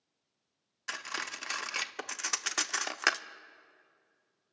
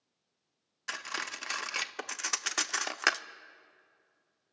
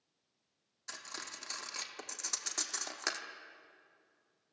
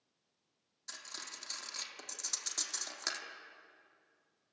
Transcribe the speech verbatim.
(no speech)